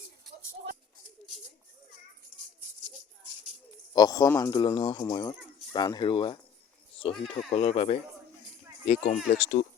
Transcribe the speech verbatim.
অসম আন্দোলনৰ সময়ত প্ৰাণ হেৰুওৱা শ্বহীদসকলৰ বাবে এই কমপ্লেক্সটো